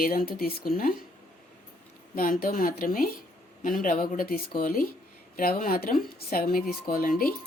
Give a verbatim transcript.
ఏదంతా తీసుకున్నా దాంతో మాత్రమే మనం రవ్వ కూడా తీసుకోవాలి. రవ్వ మాత్రం సగమే తీసుకోవాలండి.